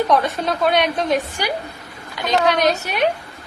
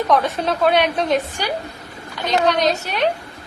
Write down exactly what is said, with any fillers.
পড়াশোনা করে একদম এসছেন আর এখানে এসে